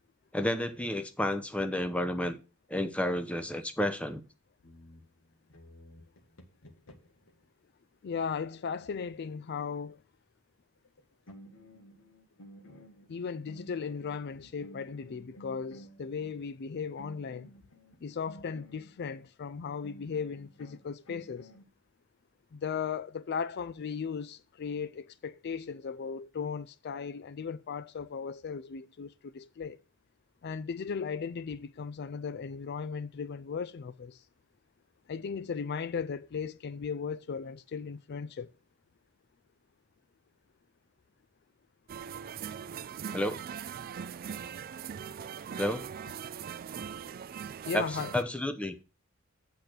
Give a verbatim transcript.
Identity expands when the environment encourages expression. Yeah, it's fascinating how even digital environments shape identity because the way we behave online is often different from how we behave in physical spaces. The the platforms we use create expectations about tone, style, and even parts of ourselves we choose to display. And digital identity becomes another environment driven version of us. I think it's a reminder that place can be a virtual and still influential. Hello? Hello? Yeah, Abs- hi. Absolutely.